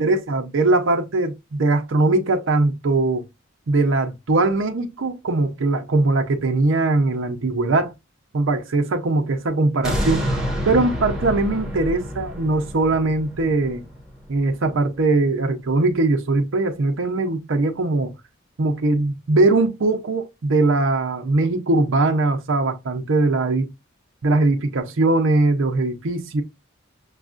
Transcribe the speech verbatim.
interesa ver la parte de gastronómica tanto de la actual México como, que la, como la que tenían en la antigüedad, como para que se esa, como que esa comparación. Pero en parte también me interesa no solamente eh, esa parte arqueológica y de sol y playa, sino que también me gustaría como, como que ver un poco de la México urbana, o sea, bastante de, la, edi- de las edificaciones, de los edificios